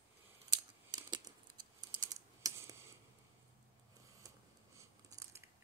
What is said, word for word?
(no speech)